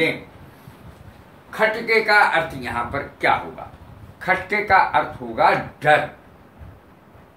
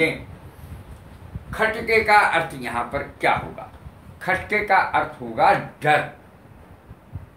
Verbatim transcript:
खटके का अर्थ यहाँ पर क्या होगा? खटके का अर्थ होगा डर।